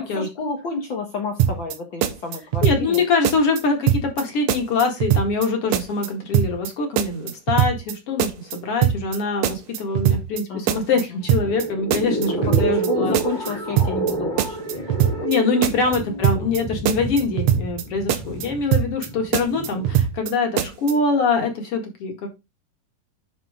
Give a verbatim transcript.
Всё, Я школу кончила, сама вставай в этой же самой Нет, ну, мне квартире. кажется, уже по какие-то последние классы, и там я уже тоже сама контролировала, сколько мне надо встать, что нужно собрать. Уже она воспитывала меня, в принципе, Ага. самостоятельным человеком. И, конечно же, когда я Когда уже школу была закончила, всё, я тебя не буду больше. Не, ну не прям это прям, не, это ж не в один день э, произошло. Я имела в виду, что все равно там, когда это школа, это все-таки как